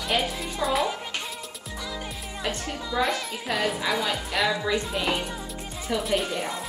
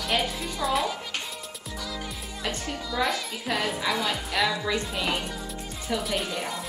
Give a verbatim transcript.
edge control, a toothbrush because I want everything to lay down.